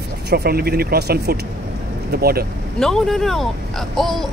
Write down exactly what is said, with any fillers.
from the when you crossed on foot the border? No, no, no. Uh, all